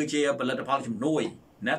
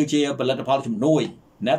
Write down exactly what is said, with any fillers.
chia bật lên phao chùm nuôi nè